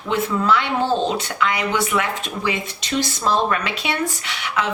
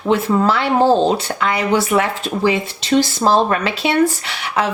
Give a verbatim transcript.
With my mold, I was left with two small ramekins of